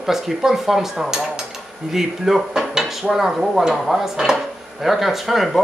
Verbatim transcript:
Parce qu'il n'est pas une forme standard. Il est plat. Donc, soit à l'endroit ou à l'envers, ça marche. D'ailleurs, quand tu fais un bol,